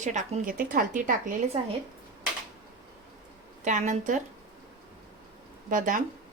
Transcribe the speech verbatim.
टाकून घेते, खालती टाकलेलेच आहेत. त्यानंतर बदाम,